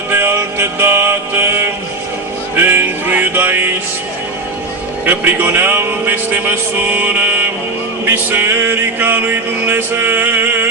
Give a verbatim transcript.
pe altă dată într-un iudaism, că prigoneam peste măsură Biserica lui Dumnezeu.